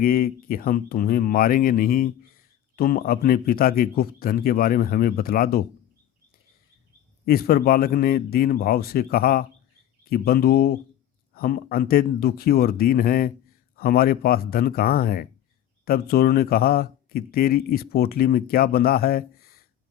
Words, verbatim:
कि हम तुम्हें मारेंगे नहीं, तुम अपने पिता के गुप्त धन के बारे में हमें बतला दो। इस पर बालक ने दीन भाव से कहा कि बंधुओं, हम अत्यंत दुखी और दीन हैं, हमारे पास धन कहाँ है। तब चोरों ने कहा कि तेरी इस पोटली में क्या बंधा है,